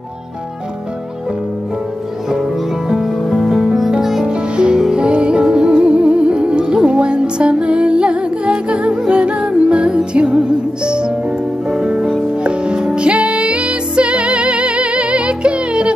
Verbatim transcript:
Wanta nella gagamenan Matius che se che